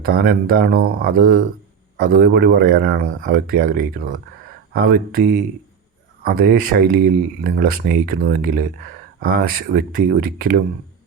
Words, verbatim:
താൻ എന്താണോ അത് അതേപടി പറയാനാണ് ആ വ്യക്തി ആഗ്രഹിക്കുന്നത്. ആ വ്യക്തി അതേ ശൈലിയിൽ നിങ്ങളെ സ്നേഹിക്കുന്നുവെങ്കിൽ ആ വ്യക്തി ഒരിക്കലും